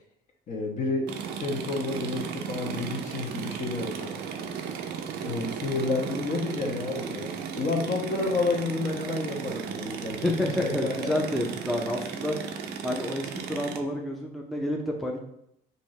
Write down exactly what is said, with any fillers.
Ee, biri sensörleri yoktu falan bir şey yok. Sinirlendim ya. Ulan topları alayım ben yaparım. Güzel tespit abi. Aslında hani o eski travmaları gözünün önüne gelip de panik